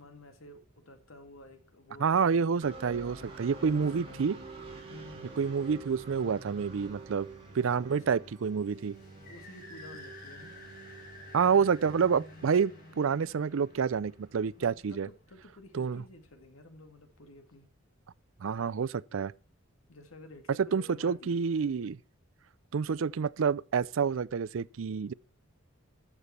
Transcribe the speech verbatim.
आसमान में ऐसे उतरता हुआ एक वो हाँ हाँ, ये हो सकता है, ये हो सकता है, ये कोई मूवी थी। ये कोई मूवी थी, उसमें हुआ था मे बी, मतलब पिरामिड टाइप की कोई मूवी थी। तो उसी की पूजा होने लगती है है ना। हाँ हो सकता है, मतलब अब भाई पुराने समय के लोग क्या जाने कि मतलब ये क्या चीज़ तब है। तो तब तो पूरी तो हिस्ट्री चेंज कर देंगे यार हम लोग, मतलब पूरी अपनी। हाँ हाँ हो सकता है। जैसे अगर हिटलर अच्छा, तुम सोचो कि तुम सोचो कि मतलब ऐसा हो सकता है जैसे कि